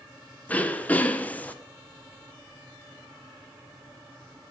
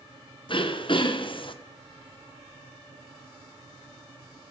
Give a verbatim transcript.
(no speech)